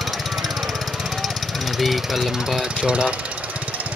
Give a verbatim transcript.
नदी का लंबा चौड़ा